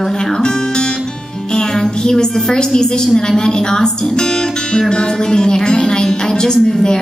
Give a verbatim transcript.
now, and he was the first musician that I met in Austin. We were both living there, and I, I just moved there.